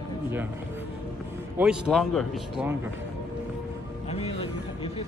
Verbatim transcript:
Yeah. Oh, it's longer. It's longer. I mean, like, if it's